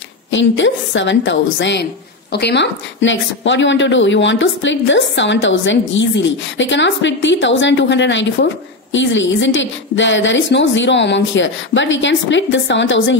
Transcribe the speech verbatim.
into seven thousand. Okay, ma? Next, what you want to do? You want to split this seven thousand easily. We cannot split the one thousand two hundred ninety-four easily, isn't it? There, there is no zero among here. But we can split this seven thousand